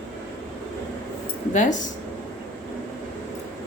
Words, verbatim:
ব্যাস